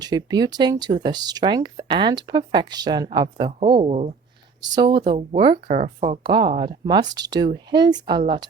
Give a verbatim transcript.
contributing to the strength and perfection of the whole. So the worker for God must do his allotted